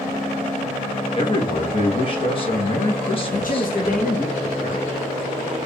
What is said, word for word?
Everywhere they wished us a Merry Christmas. Which is the day?